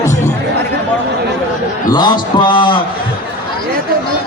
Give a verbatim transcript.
last Pak